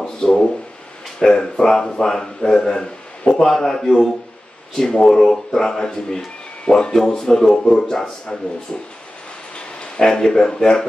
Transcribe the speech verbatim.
Zo en vragen van en, en Opa Radio Chimoro Tranga Jimmy, want Jones no do broadcast aan ons. En je bent dertig